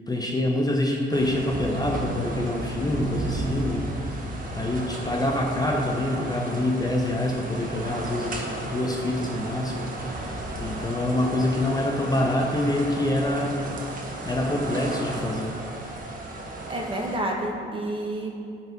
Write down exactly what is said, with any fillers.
Preenchia, muitas vezes preenchia papelado para poder pegar um filme, coisa assim. Aí te pagava caro também, pagava dez reais para poder pegar, às vezes, duas fitas no máximo. Então era uma coisa que não era tão barata e meio que era, era complexo de fazer. É verdade. E